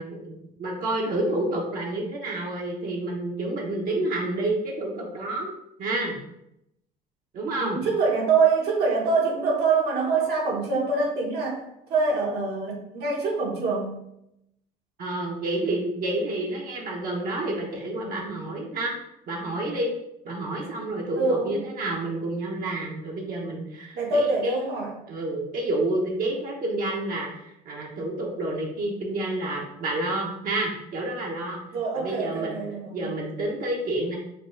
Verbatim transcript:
bà coi thử thủ tục là như thế nào rồi thì mình chuẩn bị mình tiến hành đi cái thủ tục đó ha, đúng không? Trước cửa nhà tôi trước cửa nhà tôi thì cũng được thôi, nhưng mà nó hơi xa cổng trường, tôi đang tính là thuê ở, ở ngay trước cổng trường. Ờ, vậy thì vậy thì nó nghe bà gần đó thì bà chạy qua bà hỏi ha, bà hỏi đi, bà hỏi xong rồi thủ tục như thế nào mình cùng nhau làm. Rồi bây giờ mình để tôi cái để cái tôi hỏi. Ừ, cái vụ giấy phép kinh doanh là à, thủ tục đồ này kia kinh doanh là bà lo ha, chỗ đó bà lo. Rồi, Rồi ok bây giờ ok ok mình được rồi. giờ mình tính tới chuyện này